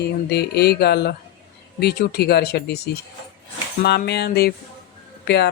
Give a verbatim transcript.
ਹੁੰਦੇ ਇਹ ਗੱਲ ਵੀ ਝੂਠੀ ਕਰ ਛੱਡੀ ਸੀ। ਮਾਮਿਆਂ ਦੇ ਪਿਆਰ